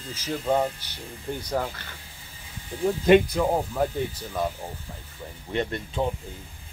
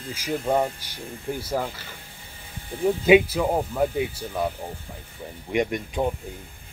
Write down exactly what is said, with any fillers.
The Shabbat and Pesach. But your dates are off. My dates are not off, my friend. We have been taught a